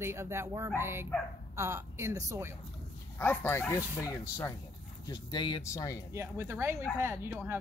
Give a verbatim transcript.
of that worm egg uh, in the soil. I think it's being sand, just dead sand. Yeah, with the rain we've had, you don't have